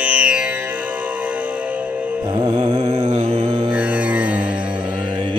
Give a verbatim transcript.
Ah